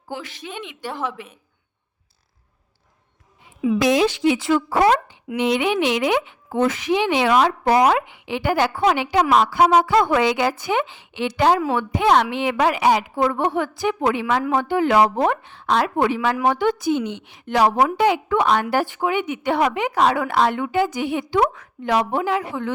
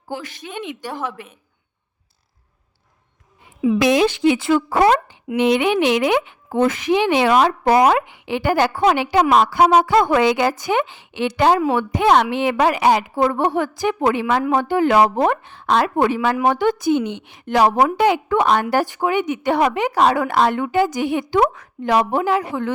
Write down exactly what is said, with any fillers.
কষিয়ে নিতে হবে। বেশ কিছুক্ষণ নেড়ে নেড়ে কষিয়ে নেওয়ার পর এটা দেখো অনেকটা মাখা মাখা হয়ে গেছে। এটার মধ্যে আমি এবার অ্যাড করব হচ্ছে পরিমাণ মতো লবণ আর পরিমাণ মতো চিনি। লবণটা একটু আন্দাজ করে দিতে হবে, কারণ আলুটা যেহেতু লবণ আর হলুদ